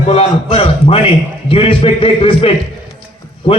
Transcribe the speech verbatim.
बोला बरोबर म्हणे गिव्ह रिस्पेक्ट टेक रिस्पेक्ट